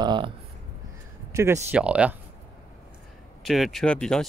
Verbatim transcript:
啊，这个小呀，这个车比较小。